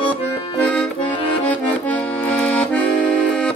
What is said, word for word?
(no speech)